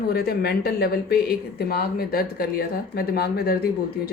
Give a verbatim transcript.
हो रहे थे, मेंटल लेवल पे एक दिमाग में दर्द कर लिया था। मैं दिमाग में दर्द ही बोलती हूँ